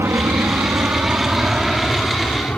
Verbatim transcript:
(no speech)